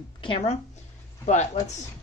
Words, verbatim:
camera, but let's